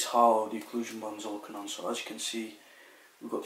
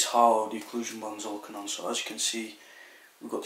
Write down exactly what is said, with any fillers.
tar the occlusion bands all can on. So as you can see, we've got